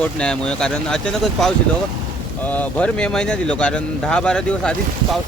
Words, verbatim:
पोट नाही मुळे, कारण अचानकच पाऊस येतो, भर मे महिन्यात दिलो, कारण दहा बारा दिवस आधीच पाऊस